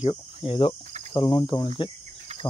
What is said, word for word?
ఏదో చల్లగా తోనిచ్చి